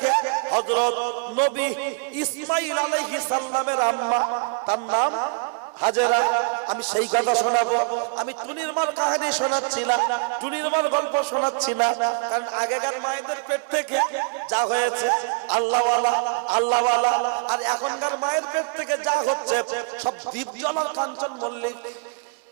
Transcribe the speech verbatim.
হযরত নবী ইসমাঈল আলাইহিস সালামের আম্মা, তার নাম হাজেরা। আমি সেই কথা শোনাবো। আমি টুনির মার কাহিনী শোনাচ্ছি না, টুনির মার গল্প শোনাচ্ছি না, কারণ আগেকার মায়েদের পেট থেকে যা হয়েছে আল্লাহওয়ালা আল্লাহওয়ালা, আর এখনকার মায়ের পেট থেকে যা হচ্ছে সব দীপ জ্বলার কাঞ্চন মল্লিক।